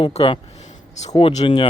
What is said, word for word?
сходження